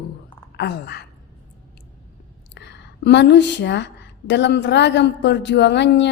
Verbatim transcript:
Allah. Manusia dalam beragam perjuangannya